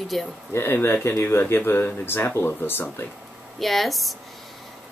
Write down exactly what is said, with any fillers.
You do. Yeah, and uh, can you uh, give a, an example of uh, something? Yes.